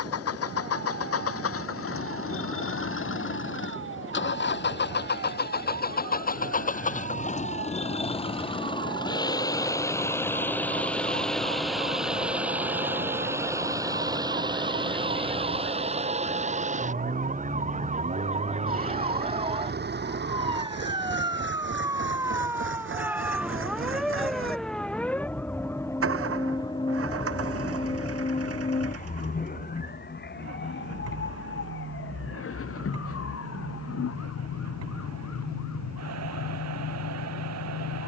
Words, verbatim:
(no speech)